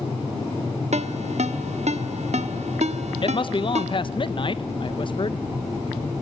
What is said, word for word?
"It must be long past midnight," I whispered.